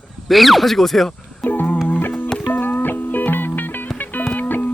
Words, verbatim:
네, 가지고 오세요.